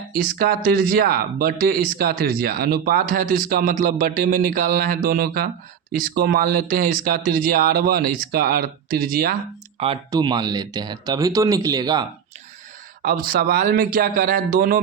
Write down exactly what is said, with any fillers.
इसका त्रिज्या बटे इसका त्रिज्या, अनुपात है तो इसका मतलब बटे में निकालना है दोनों का। इसको मान लेते हैं इसका त्रिज्या आर वन, इसका आर त्रिज्या आर टू मान लेते हैं, तभी तो निकलेगा। अब सवाल में क्या कर रहा है, दोनों